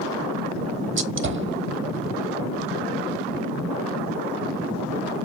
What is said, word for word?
(no speech)